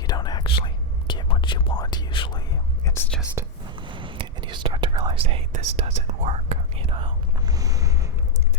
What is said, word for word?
you don't actually get what you want usually. It's just, and you start to realize, hey, this doesn't work, you know?